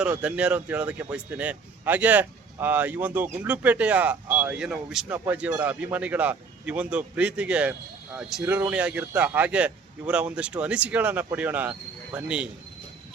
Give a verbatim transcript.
ಧನ್ಯರು ಅಂತ ಹೇಳೋದಕ್ಕೆ ಬಯಸ್ತೀನಿ. ಹಾಗೆ ಈ ಒಂದು ಗುಂಡ್ಲುಪೇಟೆಯ ಏನು ವಿಷ್ಣು ಅಪ್ಪಾಜಿಯವರ ಅಭಿಮಾನಿಗಳ ಈ ಒಂದು ಪ್ರೀತಿಗೆ ಚಿರಋಣಿಯಾಗಿರ್ತಾ ಹಾಗೆ ಇವರ ಒಂದಷ್ಟು ಅನಿಸಿಕೆಗಳನ್ನು ಪಡೆಯೋಣ ಬನ್ನಿ.